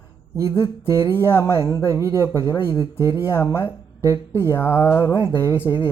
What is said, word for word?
இது தெரியாமல் இந்த வீடியோ பதிவில் இது தெரியாமல் டெட்டு யாரும் தயவுசெய்து